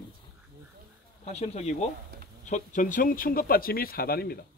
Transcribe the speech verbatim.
파션석이고 전청 충급 받침이 사 단입니다.